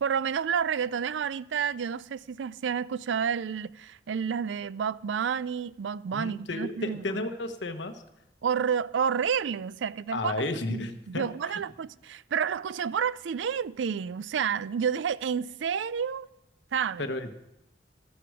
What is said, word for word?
Por lo menos los reggaetones ahorita, yo no sé si, se- si has escuchado el, el- las de Bob Bunny, Bob Bunny, Mm, creo sí, te- tiene que- buenos temas. horri- horrible, o sea, ¿qué te puedo Ay, decir? Yo cuando lo escuché, pero lo escuché por accidente, o sea, yo dije, ¿en serio? ¿Sabes? pero